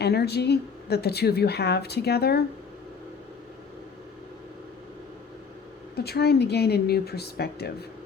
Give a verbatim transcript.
energy that the two of you have together, but trying to gain a new perspective.